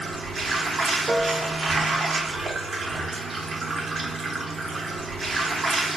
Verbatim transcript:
(no speech)